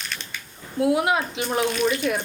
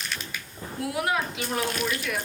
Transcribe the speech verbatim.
മൂന്ന് വറ്റൽമുളകും കൂടി ചേർത്ത്